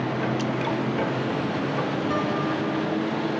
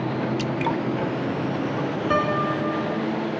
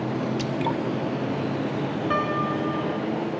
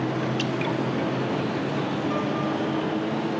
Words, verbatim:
(no speech)